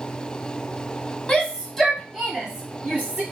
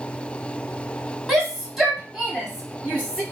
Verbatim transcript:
Mister Enos, you see.